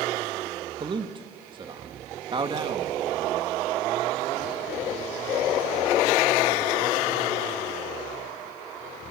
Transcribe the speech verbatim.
Salute, said I. Bow down.